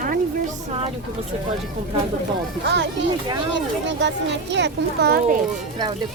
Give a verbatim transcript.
Aniversário que você pode comprar do Pop. Ó, oh, esse negocinho aqui é com Pop. Oh,